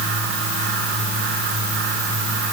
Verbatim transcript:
(no speech)